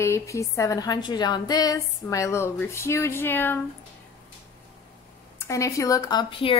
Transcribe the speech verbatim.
A P seven hundred on this, my little refugium. And if you look up here,